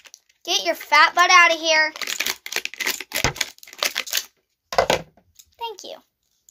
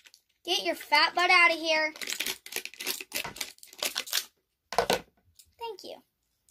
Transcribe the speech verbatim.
Get your fat butt out of here. Thank you.